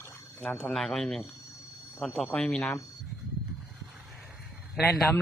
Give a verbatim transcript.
น้ำทำนาก็ไม่มีฝนตกก็ไม่มีน้ำแล่นดำ